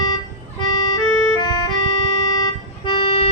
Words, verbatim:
(no speech)